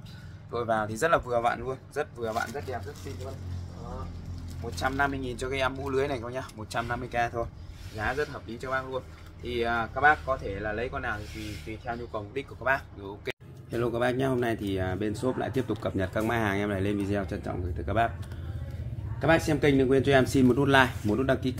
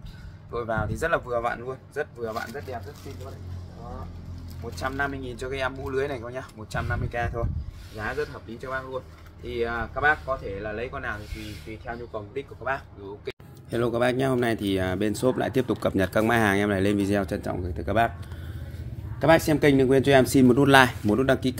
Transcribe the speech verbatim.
Đội vào thì rất là vừa vặn luôn, rất vừa vặn, rất đẹp, rất xinh luôn. Đó. một trăm năm mươi nghìn cho cái em mũ lưới này các nhá, một trăm năm mươi k thôi. Giá rất hợp lý cho bác luôn. Thì à, các bác có thể là lấy con nào thì tùy, tùy theo nhu cầu mục đích của các bác. Rồi, ok. Hello các bác nhé, hôm nay thì à, bên shop lại tiếp tục cập nhật các mã hàng em này lên video, trân trọng gửi tới các bác. Các bác xem kênh đừng quên cho em xin một nút like, một nút đăng ký kênh.